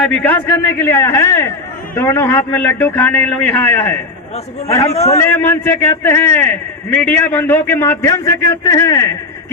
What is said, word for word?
विकास करने के लिए आया है, दोनों हाथ में लड्डू खाने लोग यहाँ आया है। और हम खुले मन से कहते हैं, मीडिया बंधुओं के माध्यम से कहते हैं